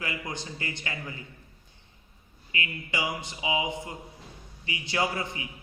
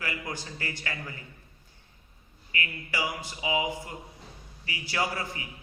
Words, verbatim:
twelve percent annually. In terms of the geography,